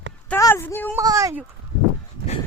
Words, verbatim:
Та знімаю.